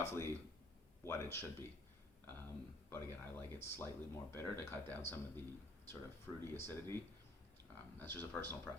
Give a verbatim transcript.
roughly what it should be. Um, but again, I like it slightly more bitter to cut down some of the sort of fruity acidity. Um, that's just a personal preference.